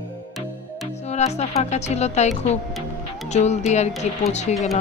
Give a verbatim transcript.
তো রাস্তা ফাঁকা ছিল তাই খুব জলদি আর কি পৌঁছে গেলাম।